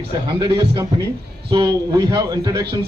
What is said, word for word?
It's a hundred years company, so we have introductions